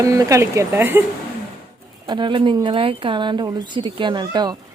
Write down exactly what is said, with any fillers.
ഒന്ന് കളിക്കട്ടെ. ഒരാൾ നിങ്ങളെ കാണാണ്ട് ഒളിച്ചിരിക്കാനാട്ടോ.